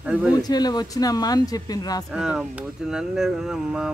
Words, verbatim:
భూచేలో వచ్చినమ్మా అని చెప్పింది రాసుకుంటా. భూచేలు అన్నీ